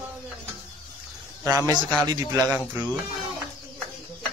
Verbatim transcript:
Rame sekali di belakang, bro.